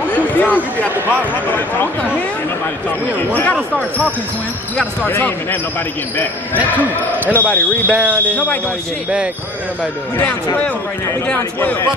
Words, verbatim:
You be at the bottom. Nobody talking. What the hell? Ain't nobody talking. Yeah, we gotta start talking, twin. We gotta start talking. Ain't even that. Nobody getting back. That too. Ain't nobody rebounding. Nobody, nobody getting shit. back. Ain't nobody doing. We down twelve right now. We down twelve.